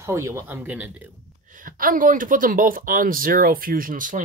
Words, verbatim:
tell you what I'm gonna do. I'm going to put them both on Zero Fusion Sling.